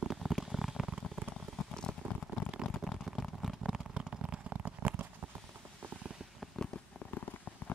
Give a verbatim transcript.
(no speech)